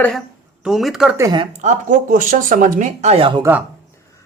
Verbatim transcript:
है। तो उम्मीद करते हैं आपको क्वेश्चन समझ में आया होगा।